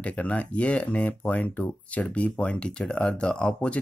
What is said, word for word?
అంటే కన్నా ఏ అనే పాయింట్ ఇచ్చాడు, బి పాయింట్ ఇచ్చాడు, ఆర్ ద ఆపోజిట్